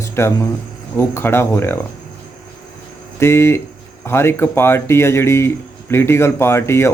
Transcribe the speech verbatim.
System ਉਹ ਖੜਾ ਹੋ ਰਿਹਾ ਵਾ। ਅਤੇ ਹਰ ਇੱਕ ਪਾਰਟੀ ਆ ਜਿਹੜੀ ਪੋਲੀਟੀਕਲ ਪਾਰਟੀ ਆ